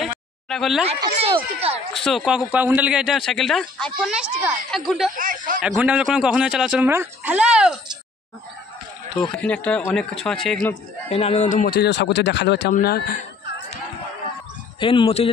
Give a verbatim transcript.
কোনটা লিখে এটা সাইকেলটা এক ঘন্টা এক ঘন্টা আমরা কখন চালাচ্ছ তোমরা? হ্যালো। তো এখানে একটা অনেক কিছু আছে এগুলো এখানে আমি কিন্তু মতিঝিল সব কিছু দেখাতে পারছি আমরা। এখানে মতিঝিল